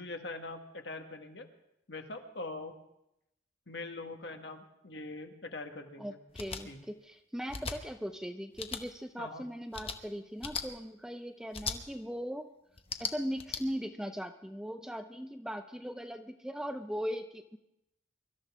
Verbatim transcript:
जैसा है ना अटायर पहनेंगे, वैसा मेल लोगों का है ना ये अटायर कर देंगे। Okay theme. ओके। मैं पता क्या सोच रही थी, क्योंकि जिस हिसाब से हाँ मैंने बात करी थी ना, तो उनका ये कहना है कि वो ऐसा मिक्स नहीं दिखना चाहती, वो चाहती हैं कि बाकी लोग अलग दिखे और वो एक ही।